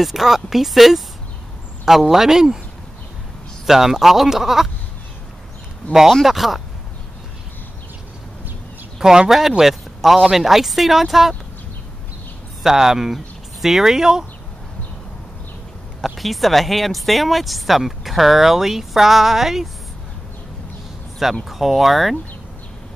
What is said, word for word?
It's got pieces, a lemon, some almond, cornbread with almond icing on top, some cereal, a piece of a ham sandwich, some curly fries, some corn,